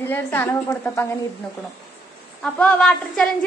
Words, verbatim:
ഇതിലൊരു സാധനമൊക്കെ കൊടുത്തപ്പോൾ അങ്ങനെ ഇരുന്ന് നോക്കണം. അപ്പോൾ വാട്ടർ ചലഞ്ച്